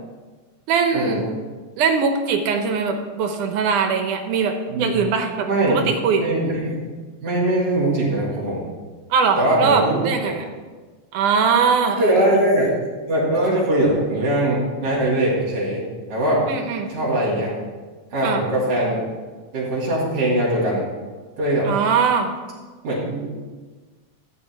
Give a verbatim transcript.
เล่นอืมเล่นมุกจีบกันใช่ไหมแบบบทสนทนาอะไรเงี้ยมีแบบอย่างอื่นป่ะแบบไม่ปกติคุยไม่ไม่ไม่ไม่ไม่มุกจีบนะของผมอ้าวเหรอแต่ว่าแล้วแบบผมได้ยังไงอ่ะอ่าคือแรกๆเราเราก็จะคุยแบบถึงเรื่องงานอดิเรกเฉยๆแล้วว่าอืมอืมชอบอะไรอย่างเงี้ยอ่าอ่าผมกับแฟนเป็นคนที่ชอบเพลงแนวเดียวกันก็เลยแบบอ่าเหมือน